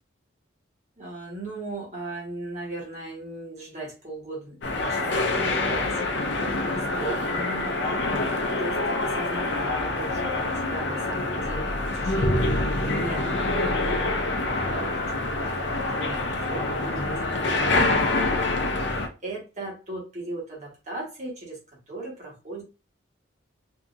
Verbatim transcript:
А, ну, а, наверное, н ждать полгода для того, чтобы поменять, не стоит. Как-то просто осознанно поддерживать, да, на самом деле в течение дня. А, Это тот период адаптации, через который проходит